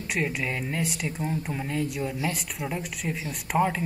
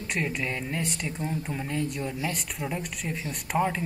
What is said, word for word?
Trade uh, next account to manage your next products. If you start